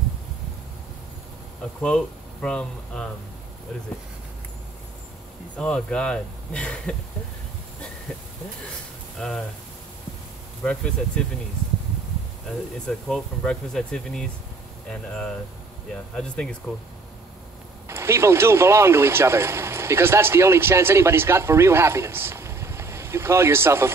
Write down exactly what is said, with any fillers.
a quote from um, what is it? Oh God. uh, Breakfast at Tiffany's. Uh, it's a quote from Breakfast at Tiffany's, and uh, yeah, I just think it's cool. People do belong to each other, because that's the only chance anybody's got for real happiness. You call yourself a